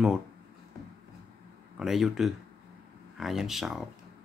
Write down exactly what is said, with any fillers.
một, còn đây vô trừ hai nhân sáu